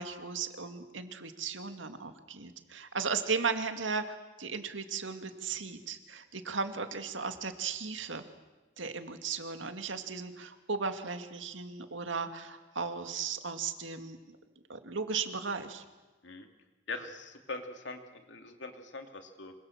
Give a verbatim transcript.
wo es um Intuition dann auch geht. Also aus dem man hinterher die Intuition bezieht. Die kommt wirklich so aus der Tiefe der Emotionen und nicht aus diesem oberflächlichen oder aus, aus dem logischen Bereich. Mhm. Ja, das ist super interessant, super interessant, was du